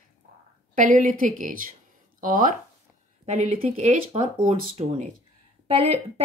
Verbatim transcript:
Paleolithic age और Paleolithic age और Old Stone Age.